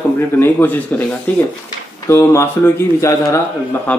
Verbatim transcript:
Complete करने की कोशिश करेगा। ठीक है, तो मार्शलों की विचारधारा हाँ